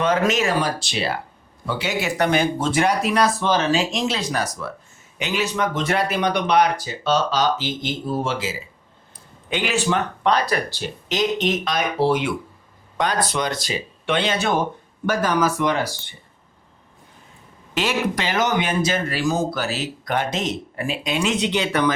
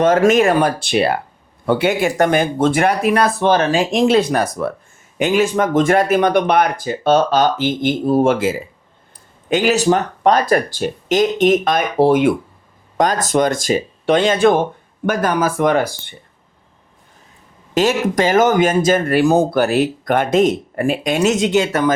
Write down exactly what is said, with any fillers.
સ્વરની રમત છે આ. ઓકે, કે તમે ગુજરાતીના સ્વર અને ઇંગ્લિશના સ્વર, ઇંગ્લિશમાં ગુજરાતીમાં તો બાર છે, અ આ ઈ ઈ ઉ વગેરે, ઇંગ્લિશમાં પાંચ જ છે, એ ઈ આઈ ઓ યુ, પાંચ સ્વર છે. તો અહીંયા જો બધામાં સ્વરસ છે. એક પહેલો વ્યંજન રિમૂવ કરી કાઢી અને એની જગ્યાએ તમારે